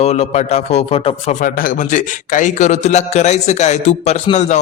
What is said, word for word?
लपाटा फटाफट म्हणजे काही करू, तुला करायचं काय, तू पर्सनल जाऊन